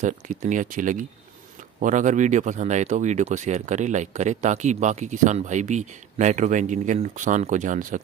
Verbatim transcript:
कितनी अच्छी लगी। और अगर वीडियो पसंद आए तो वीडियो को शेयर करें, लाइक करें, ताकि बाकी किसान भाई भी नाइट्रोबेंजीन के नुकसान को जान सकें।